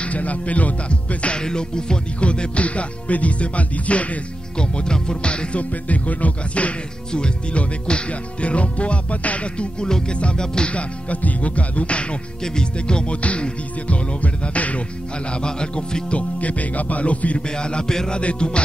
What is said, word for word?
Ya las pelotas, pensar en los bufón, hijo de puta, me dice maldiciones. Cómo transformar esos pendejos en ocasiones. Su estilo de cumbia, te rompo a patadas tu culo que sabe a puta. Castigo cada humano que viste como tú, diciendo lo verdadero. Alaba al conflicto que pega palo firme a la perra de tu madre.